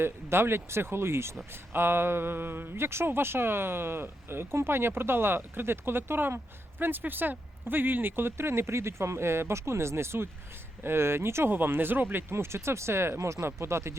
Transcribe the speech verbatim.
давлять психологічно. А якщо ваша компанія продала кредит колекторам, в принципі все. Ви вільні, колектори не прийдуть вам, башку не знесуть, нічого вам не зроблять, тому що це все можна подати